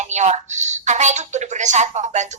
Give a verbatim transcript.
senior, karena itu benar-benar sangat membantu